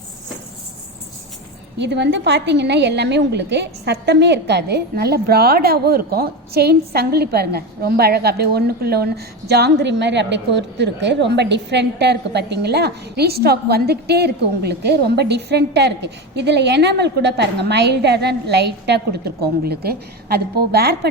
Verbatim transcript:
இது வந்து பார்த்தீங்கன்னா எல்லாமே உங்களுக்கு சத்தமே இருக்காது, நல்ல ப்ராடாகவும் இருக்கும். செயின் சங்கிலி பாருங்கள், ரொம்ப அழகாக அப்படியே ஒன்றுக்குள்ளே ஒன்று ஜாங்கிரி மாதிரி அப்படியே பொறுத்து இருக்குது. ரொம்ப டிஃப்ரெண்ட்டாக இருக்குது பார்த்தீங்களா. ரீஸ்டாக் வந்துக்கிட்டே இருக்குது உங்களுக்கு, ரொம்ப டிஃப்ரெண்ட்டாக இருக்குது. இதில் எனாமல் கூட பாருங்கள் மைல்டாக தான் லைட்டாக கொடுத்துருக்கோம் உங்களுக்கு. அது போ வேர்